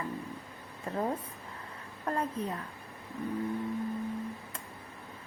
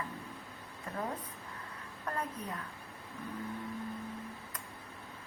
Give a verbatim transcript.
Terus apa lagi ya? Hmm,